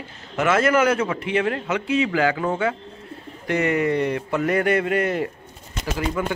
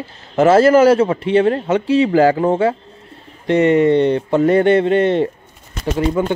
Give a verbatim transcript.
राजन वाले चो पट्ठी है वीरे, हल्की जी ब्लैक नोक है ते पल्ले दे वीरे तकरीबन